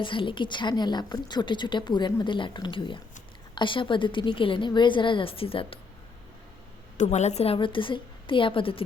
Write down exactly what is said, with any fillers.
झाले की छान याला आपण छोट्या छोट्या पुऱ्यांमध्ये लाटून घेऊया। अशा पद्धतीने केल्याने वेळ जरा जास्ती जातो। तुम्हाला जर आवडत असेल तर या पद्धतीने